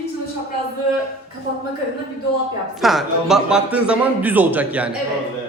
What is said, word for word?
İçinde çaprazlığı kapatmak adına bir dolap yaptım. Ha, ba- baktığın zaman düz olacak yani. Evet.